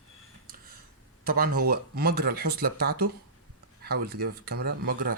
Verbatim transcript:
طبعا هو مجرى الحصلة بتاعته، حاول تجيبها في الكاميرا، مجرى